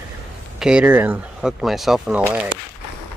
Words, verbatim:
gator and hooked myself in the leg.